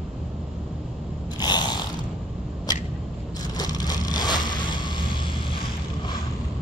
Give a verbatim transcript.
(no speech)